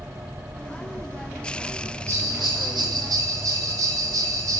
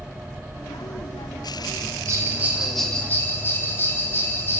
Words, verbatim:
(no speech)